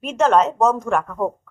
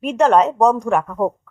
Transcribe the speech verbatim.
বিদ্যালয় বন্ধ রাখা হোক।